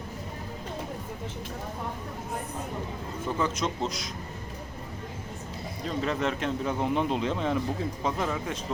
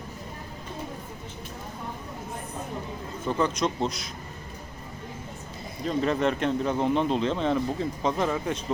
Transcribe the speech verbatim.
Sokak çok boş. Diyorum biraz erken, biraz ondan dolayı ama yani bugün pazar arkadaş